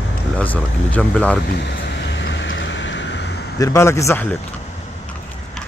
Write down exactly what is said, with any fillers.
الازرق اللي جنب العربية. دير بالك يزحلق.